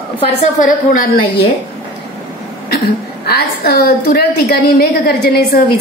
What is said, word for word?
फारसा फरक होणार नाहीये. आज तुरळक ठिकाणी मेघगर्जनेसह